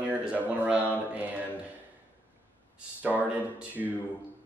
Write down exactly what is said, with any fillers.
Here is I went around and started to